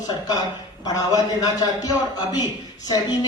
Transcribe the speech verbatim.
सरकार बढ़ावा देना चाहती है और अभी सेबी ने